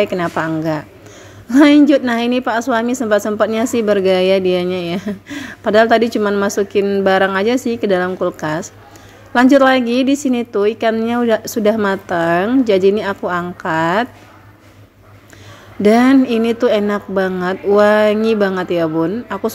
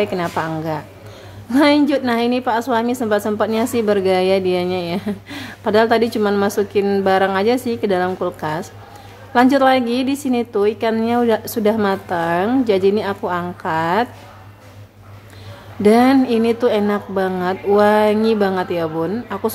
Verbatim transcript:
kenapa enggak. Lanjut, nah ini Pak suami sempat-sempatnya sih bergaya dianya ya. Padahal tadi cuman masukin barang aja sih ke dalam kulkas. Lanjut lagi, di sini tuh ikannya udah sudah matang, jadi ini aku angkat. Dan ini tuh enak banget, wangi banget ya bun. Aku